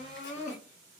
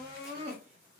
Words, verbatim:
(no speech)